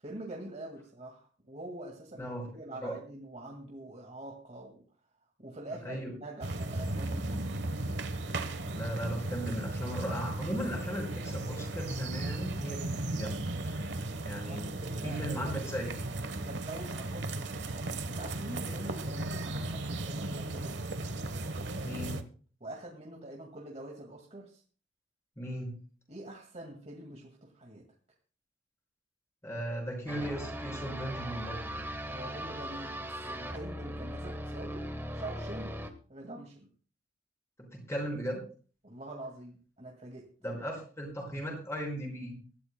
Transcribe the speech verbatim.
فيلم جميل قوي بصراحة، وهو أساسا لا هو بيتكلم على رائع. إنه عنده إعاقة و... وفي الآخر ايوه. نجح في الآخر. لا لا لا كان من الافلام الرائعه عموما. الافلام اللي بتكسب اوسكار زمان هي اللي بتتجمع. يعني في فيلم عندك زي كان أول ما أخش تعرفين الفيلم اللي أخد مين وأخد منه تقريبا كل جوائز الأوسكارز. مين إيه أحسن فيلم شفته في حياتك؟ ذا كيوريوس بيس اوف بنجامين. هو فيلم جميل، بس الفيلم اللي كان نازل قصادي شاوشينك ريدمشن. انت بتتكلم بجد؟ والله العظيم أنا اتفاجئت. ده مقفل تقييمات اي ام دي بي.